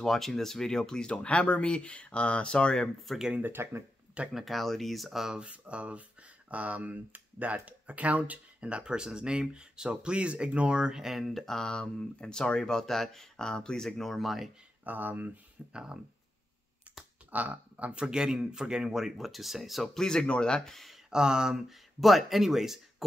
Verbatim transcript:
watching this video, please don't hammer me. Uh, sorry, I'm forgetting the techni technicalities of, of um, that account and that person's name. So please ignore, and um, and sorry about that. Uh, please ignore my, um, um, uh, I'm forgetting forgetting what, it, what to say. So please ignore that. Um, but anyways,